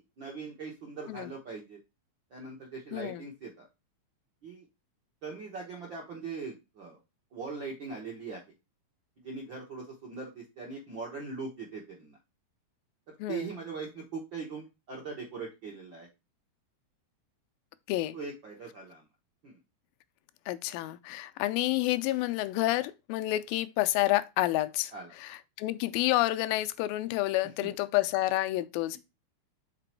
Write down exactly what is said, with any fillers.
नवीन काही सुंदर हं, झालं पाहिजे. त्यानंतर त्याचे हं. लाइटिंग्स येतात, की कमी जागेमध्ये आपण जे वॉल लाइटिंग आलेली आहे, की ज्यांनी घर थोडंसं सुंदर दिसते आणि एक मॉडर्न लूक येते त्यांना. तर तेही हं. माझ्या वाईफने खूप काही घेऊन अर्ध डेकोरेट केलेलं आहे. ओके. तो एक फायदा झाला आम्हाला. हं, अच्छा. आणि हे जे म्हणलं घर म्हणलं की पसारा आलाच. आला. तुम्ही कितीही ऑर्गनाइज करून ठेवलं तरी तो पसारा येतोच.